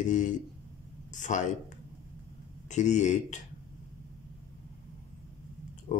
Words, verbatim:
three five three eight